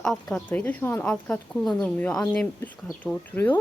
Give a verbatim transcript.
alt kattaydı. Şu an alt kat kullanılmıyor. Annem üst katta oturuyor.